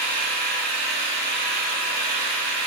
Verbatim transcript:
(no speech)